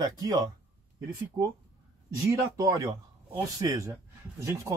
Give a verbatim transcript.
aqui, ó, ele ficou giratório, ó. Ou seja, a gente